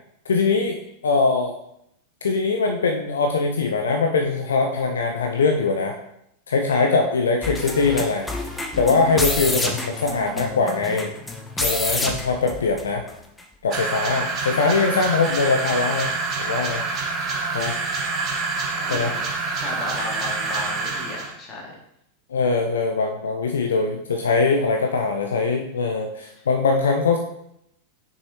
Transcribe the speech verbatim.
คือทีนี้เอ่อคือทีนี้มันเป็น alternative อะนะมันเป็นพลังงานทางเลือกอยู่นะคล้ายๆกับ electricity นั่นแหละแต่ว่าไฮโดรฟิลมันสะอาดมากกว่าไงเออมันพอเปรียบนะกับไฟฟ้าไฟฟ้าที่สร้างระบบโบราณเอาไว้ถูกต้องไหมนะใช่ไหมใช่บางบางบางบางวิธีอ่ะใช่เออเออบางบางวิธีโดยจะใช้อะไรก็ตามจะใช้เออบางบางครั้งเขา